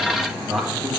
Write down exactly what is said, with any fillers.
Not